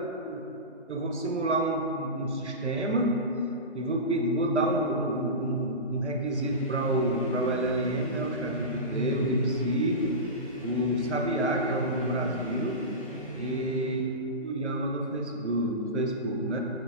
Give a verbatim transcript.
eu vou simular um, um sistema e vou, vou dar um, um, um requisito para o, para o L L M, né, o ChatGPT, o DeepSeek, o Sabiá, que é o do Brasil, e o Llama do Facebook, do Facebook, né?